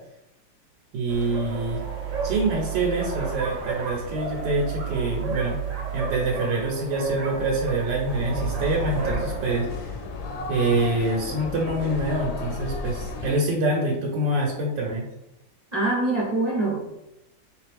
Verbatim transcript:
Y sí, ahí estoy en eso. O sea, la verdad es que yo te he dicho que, bueno, en- desde febrero sí ya estoy en la operación de la ingeniería en sistemas, entonces pues eh, es un tono muy nuevo, entonces pues ahí le estoy dando. ¿Y tú cómo vas? Cuéntame. Ah, mira, qué bueno.